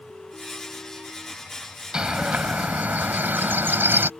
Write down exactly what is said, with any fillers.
(no speech)